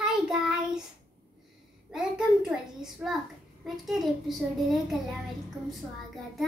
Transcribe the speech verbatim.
Hi guys, welcome to Ali's vlog. മറ്റൊരു എപ്പിസോഡിലേക്ക് എല്ലാവർക്കും സ്വാഗതം.